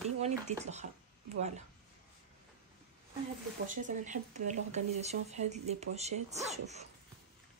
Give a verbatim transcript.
واني ديت الاخرى. فوالا هاد لي بوشيت انا نحب لورغانيزاسيون في هاد لي بوشيت. شوفوا